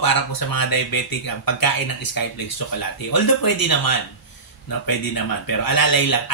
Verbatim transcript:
para po sa mga diabetic ang pagkain ng Skyflakes chocolate. Although pwede naman, no, pwede naman, pero alalay lang.